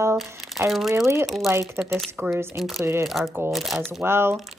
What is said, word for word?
I really like that the screws included are gold as well.